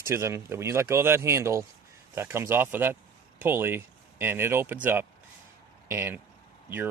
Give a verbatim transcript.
to them that when you let go of that handle that comes off of that pulley and it opens up and